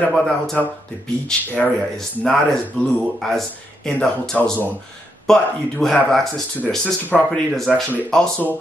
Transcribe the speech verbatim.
About that hotel, the beach area is not as blue as in the hotel zone, but you do have access to their sister property that's actually also